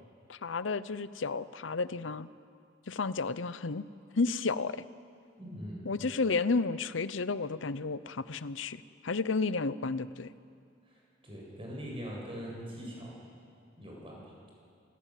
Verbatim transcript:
爬的就是脚爬的地方，就放脚的地方很很小哎，嗯，我就是连那种垂直的我都感觉我爬不上去，还是跟力量有关，对不对？对，跟力量跟技巧有关吧。